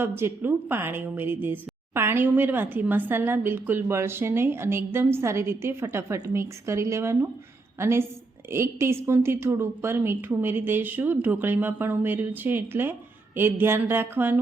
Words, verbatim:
Cup જેટલું પાણી ઉમેરી દઈશું। પાણી ઉમેરવાથી મસાલા બિલકુલ બળશે નહીં અને એકદમ સારી રીતે ફટાફટ મિક્સ કરી લેવાનું। અને એક ટીસ્પૂનથી થોડું ઉપર મીઠું ઉમેરી દઈશું। ઢોકળીમાં પણ ઉમેર્યું છે એટલે એ ધ્યાન રાખવાનું।